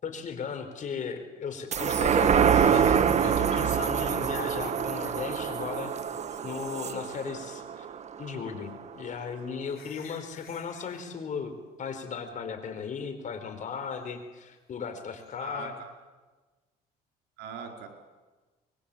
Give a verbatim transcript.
Tô te ligando porque eu sei, eu sei que eu tô pensando em viajar para o Nordeste agora no, nas férias de julho. E aí eu queria umas recomendações suas, quais cidades vale a pena ir, quais não vale, lugares para ficar. Ah, ah, cara.